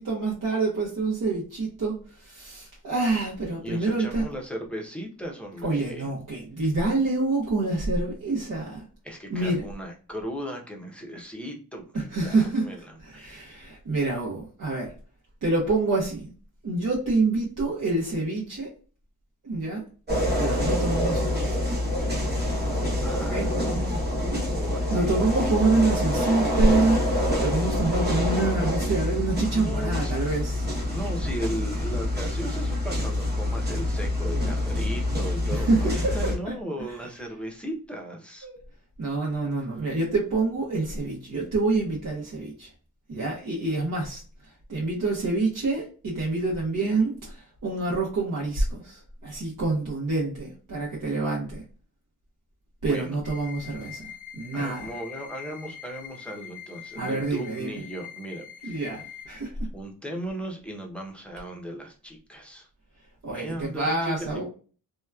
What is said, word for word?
Más tarde puede ser un cevichito. Ah, pero ¿Y nos primero echamos ahorita. las cervecitas o Oye, qué? no, que y dale, Hugo, con la cerveza. Es que Mira, cargo una cruda que necesito. Dámela. mira, Hugo, a ver, te lo pongo así. Yo te invito el ceviche, ¿ya? Pero no tomamos ¿ok? Lo tomamos con una gasecita, lo podemos tomar con una, no sé, a ver, una chicha No, morada, tal sí. vez. No, sí, el, las gaseosas son para cuando comas el seco de Cabrito y todo. Ahorita no, las cervecitas. No, no, no, no. Mira, yo te pongo el ceviche. Yo te voy a invitar el ceviche. ¿Ya? Y, y es más, te invito al ceviche y te invito también un arroz con mariscos. Así contundente, para que te levante. Pero Bueno, no tomamos cerveza. Nada. hagamos, hagamos, hagamos algo entonces. A Ni ver, tú dime, ni dime. yo. Mira, Ya. juntémonos y nos vamos a donde las chicas. Oye, ¿qué Vayan te donde las chicas pasa? y